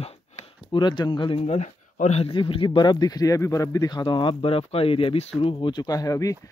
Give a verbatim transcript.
पूरा जंगल विंगल और हल्की फुल्की बर्फ़ दिख रही है। अभी बर्फ़ भी दिखाता हूँ आप, बर्फ़ का एरिया भी शुरू हो चुका है अभी।